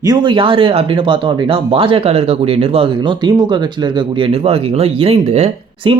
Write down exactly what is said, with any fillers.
இவங்க யாரு அப்படின்னு பார்த்தோம் அப்படின்னா, பாஜகல இருக்கக்கூடிய நிர்வாகிகளும், திமுக கட்சியில இருக்கக்கூடிய நிர்வாகிகளும் இணைந்து சீமான்